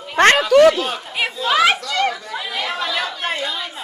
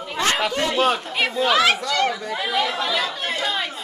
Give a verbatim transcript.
Para tudo! E vote!